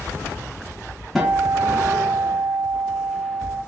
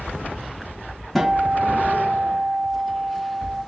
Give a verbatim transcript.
(no speech)